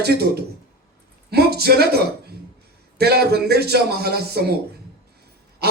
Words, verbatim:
होतो. मग जलधर त्याला रंदेशच्या महालासमोर